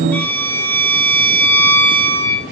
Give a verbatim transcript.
(no speech)